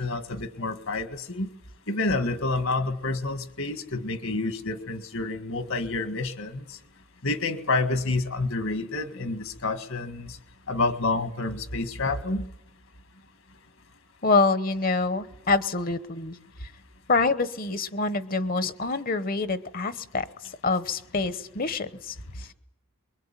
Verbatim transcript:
wants a bit more privacy, even a little amount of personal space could make a huge difference during multi year missions. Do you think privacy is underrated in discussions about long term space travel? Well, you know, absolutely. Privacy is one of the most underrated aspects of space missions.